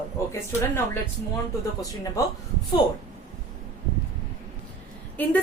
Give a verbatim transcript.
Okay, student, now let's move on to the question number four. In the